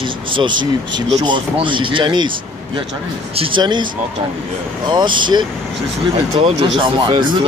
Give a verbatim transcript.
She's, so she she looks. She was born in She's Chinese. Yeah, Chinese. She's Chinese. Okay. Yeah. Oh shit! She's living. I told you this is the first.